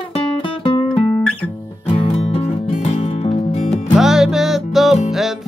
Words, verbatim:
Time it up and